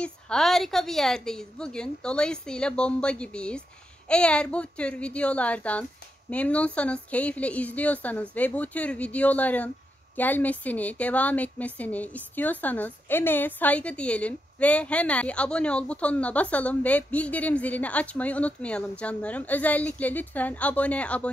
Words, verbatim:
Harika bir yerdeyiz bugün. Dolayısıyla bomba gibiyiz. Eğer bu tür videolardan memnunsanız, keyifle izliyorsanız ve bu tür videoların gelmesini, devam etmesini istiyorsanız emeğe saygı diyelim ve hemen abone ol butonuna basalım ve bildirim zilini açmayı unutmayalım canlarım. Özellikle lütfen abone abone